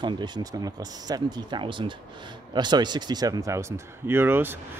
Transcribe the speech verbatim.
condition is going to cost seventy thousand, uh, sorry, sixty-seven thousand euros.